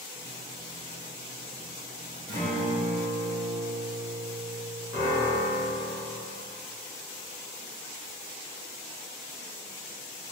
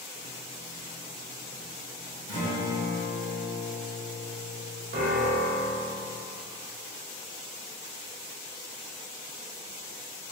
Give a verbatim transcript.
(no speech)